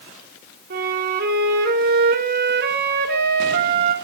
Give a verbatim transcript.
(no speech)